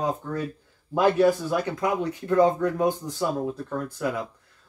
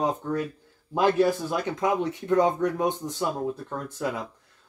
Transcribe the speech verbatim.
off-grid. My guess is I can probably keep it off-grid most of the summer with the current setup.